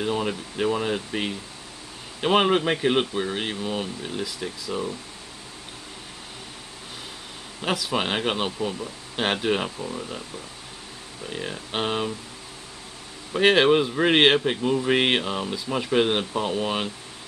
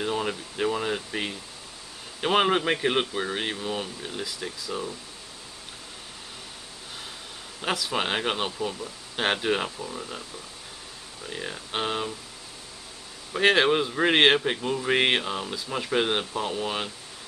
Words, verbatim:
They don't want to be, they want to be, they want to look, make it look weird, even more realistic. So that's fine. I got no problem, but yeah, I do have a problem with that. But but yeah, um, but yeah, it was really epic movie. Um, it's much better than part one.